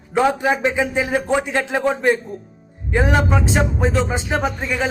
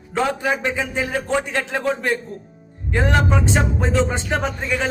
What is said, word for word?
Doctor ಆಗ್ಬೇಕಂತ ಹೇಳಿದ್ರೆ ಕೋಟಿ ಗಟ್ಟಲೆ ಕೊಡ್ಬೇಕು. ಎಲ್ಲ ಪಕ್ಷ ಇದು ಪ್ರಶ್ನೆ ಪತ್ರಿಕೆಗಳು